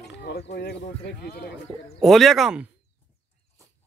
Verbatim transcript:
हो लिया काम।